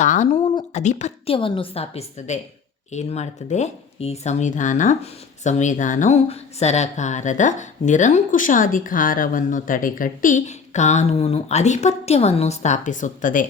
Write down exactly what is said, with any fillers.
ಕಾನೂನು ಅಧಿಪತ್ಯವನ್ನು ಸ್ಥಾಪಿಸ್ತದೆ. ಏನು ಮಾಡ್ತದೆ ಈ ಸಂವಿಧಾನ? ಸಂವಿಧಾನವು ಸರಕಾರದ ನಿರಂಕುಶಾಧಿಕಾರವನ್ನು ತಡೆಗಟ್ಟಿ ಕಾನೂನು ಅಧಿಪತ್ಯವನ್ನು ಸ್ಥಾಪಿಸುತ್ತದೆ.